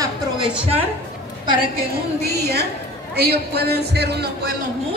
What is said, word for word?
aprovechar para que en un día ellos puedan ser unos buenos músicos.